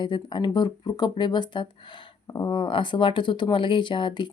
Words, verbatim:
येतात आणि भरपूर कपडे बसतात असं वाटत होतं मला घ्यायच्या आधी.